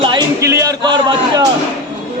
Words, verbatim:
Line clear কর বাচ্চা।